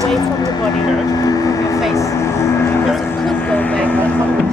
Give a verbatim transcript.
away from your body, okay. from your face, because okay. it could go back.